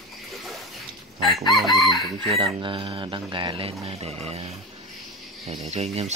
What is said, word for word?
Cũng lâu rồi mình cũng chưa đăng đăng gà lên để để để cho anh em